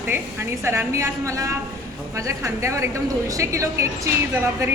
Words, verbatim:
आणि सरांनी आज मला माझ्या खांद्यावर एकदम दोनशे किलो केकची जबाबदारी